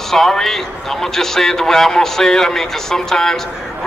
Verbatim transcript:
Sorry, I'm gonna just say it the way I'm gonna say it. I mean, because sometimes